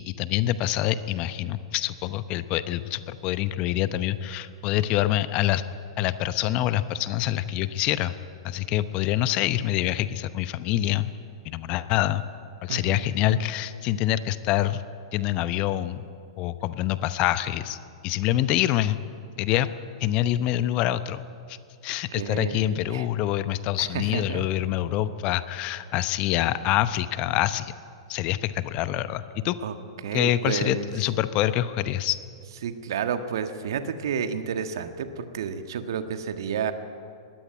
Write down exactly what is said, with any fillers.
Y también de pasada, imagino, supongo que el, po- el superpoder incluiría también poder llevarme a las, a la persona o a las personas a las que yo quisiera. Así que podría, no sé, irme de viaje quizás con mi familia, mi enamorada, cual sería genial, sin tener que estar yendo en avión o comprando pasajes y simplemente irme. Sería genial irme de un lugar a otro. Estar aquí en Perú, luego irme a Estados Unidos, luego irme a Europa, así a África, Asia. Sería espectacular, la verdad. ¿Y tú? Ok, ¿Qué, cuál sería el pues superpoder que escogerías? sí, claro, pues fíjate que interesante porque de hecho creo que sería